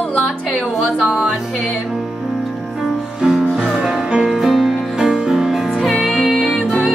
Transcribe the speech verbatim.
Latte was on him.